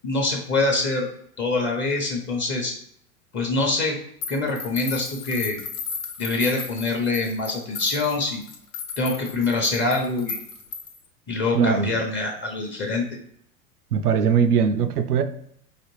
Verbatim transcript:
no se puede hacer todo a la vez, entonces, pues no sé, ¿qué me recomiendas tú que debería de ponerle más atención? Si tengo que primero hacer algo y, y luego Claro, cambiarme a algo diferente. me parece muy bien. Lo que puede